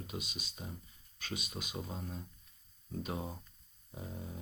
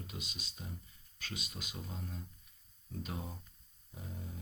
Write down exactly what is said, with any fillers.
To system przystosowany do